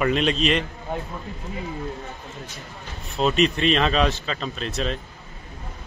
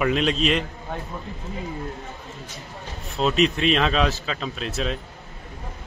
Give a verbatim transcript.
पड़ने लगी है। फोर्टी थ्री यहाँ का इसका टेम्परेचर है।